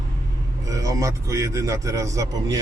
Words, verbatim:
O matko jedyna, teraz zapomniałem.